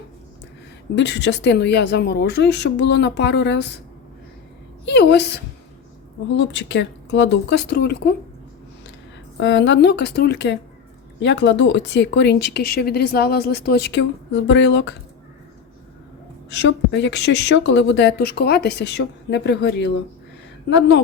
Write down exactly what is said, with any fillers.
Більшу частину я заморожую, щоб було на пару раз. І ось голубчики кладу в каструльку. На дно каструльки я кладу оці корінчики, що відрізала з листочків, з брилок. Щоб, якщо що, коли буде тушкуватися, щоб не пригоріло. На дно